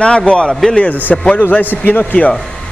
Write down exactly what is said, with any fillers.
Agora, beleza, você pode usar esse pino aqui, ó.